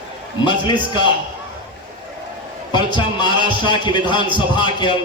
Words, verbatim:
मजलिस का परचम महाराष्ट्र की विधानसभा के